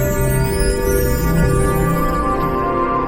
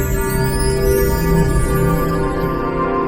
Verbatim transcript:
(no speech)